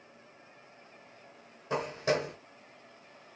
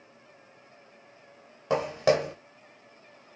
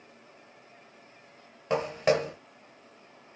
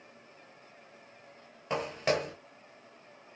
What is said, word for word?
(no speech)